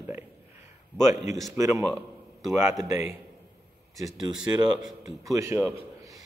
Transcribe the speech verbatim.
day. But you can split them up throughout the day. Just do sit-ups, do push-ups,